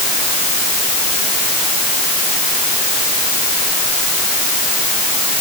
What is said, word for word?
(no speech)